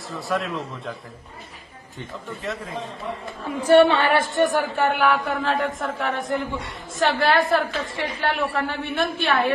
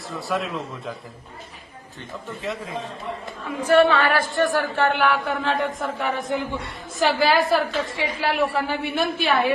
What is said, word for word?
सारे लोग हो जाते हैं। अब तो क्या करेंगे? आमचं महाराष्ट्र सरकारला, कर्नाटक सरकार असेल, सगळ्या सरकार स्टेटला लोकांना विनंती आहे